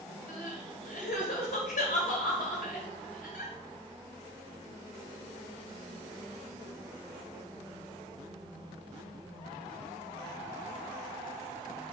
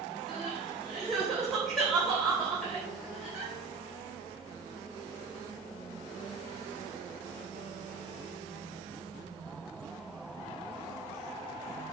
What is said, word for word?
Oh god.